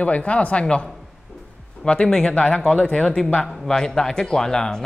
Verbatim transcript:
Như vậy khá là xanh rồi. Và team mình hiện tại đang có lợi thế hơn team bạn. Và hiện tại kết quả là